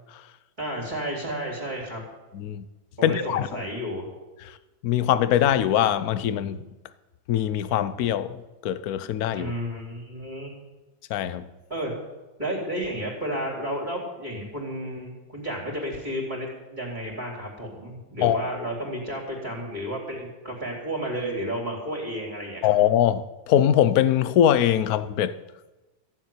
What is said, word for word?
อ่าใช่ใช่ใช่ครับอืมผมเลยสงเป็นไปได้สัยอยู่มีความเป็นไปได้อยู่ว่าบางทีมันมีมีความเปรี้ยวเกิดเกิดขึ้นได้ออืยู่มใช่ครับเออแล้วแล้วอย่างเงี้ยเวลาเราเราอย่างเงี้ยคุณคุณจ่างก็จะไปซื้อเมล็ดยังไงบ้างครับผมหรืออ๋อว่าเราต้องมีเจ้าประจำหรือว่าเป็นกาแฟคั่วมาเลยหรือเรามาคั่วเองอะไรอย่างเงี้ยอ๋อครับผมผมเป็นคั่วเองครับเป็ด